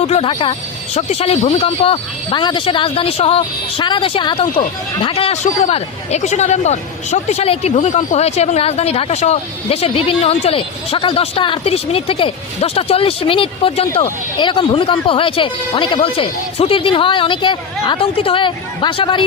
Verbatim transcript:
উঠল ঢাকা, শক্তিশালী ভূমিকম্প, বাংলাদেশের রাজধানী সহ সারা দেশে আতঙ্ক। ঢাকায় আজ শুক্রবার একুশে নভেম্বর শক্তিশালী একটি ভূমিকম্প হয়েছে এবং রাজধানী ঢাকা সহ দেশের বিভিন্ন অঞ্চলে সকাল দশটা আটত্রিশ মিনিট থেকে দশটা চল্লিশ মিনিট পর্যন্ত এরকম ভূমিকম্প হয়েছে। অনেকে বলছে ছুটির দিন হয়, অনেকে আতঙ্কিত হয়ে বাসাবাড়ি